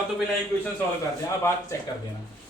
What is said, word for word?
तो पहले equation solve करते हैं, आप बात चेक कर देना।